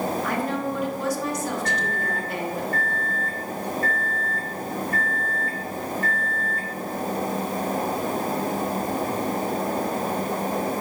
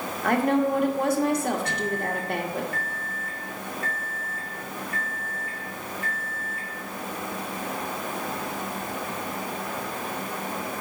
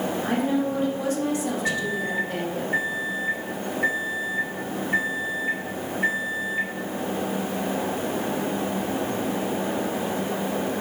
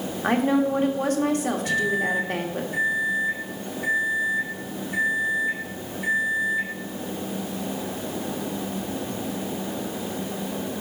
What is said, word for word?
I've known what it was myself to do without a banquet.